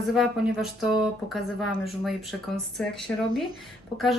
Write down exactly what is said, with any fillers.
pokazywała, ponieważ to pokazywałam już w mojej przekąsce, jak się robi. Pokażę